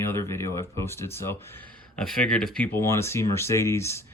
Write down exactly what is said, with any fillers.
other video I've posted. So I figured if people want to see Mercedes